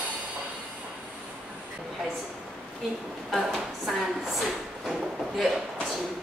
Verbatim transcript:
开始，一、二、三、四、五、六、七、